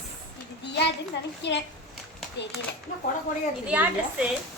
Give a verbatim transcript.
இது யாருன்னு நினைக்கிறேன் தெரியல. என்ன கொட கொடையா இருக்கு? இது யார் Dress?